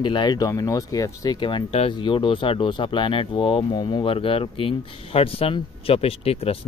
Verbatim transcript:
Delight, Domino's, के F C, केवेंटस, यो dosa, dosa planet, वो, momo burger king, Hudson, chopstick, रसना।